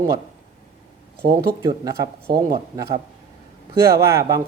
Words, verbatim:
หมดโค้งทุกจุดนะครับโค้งหมดนะครับเพื่อว่าบาง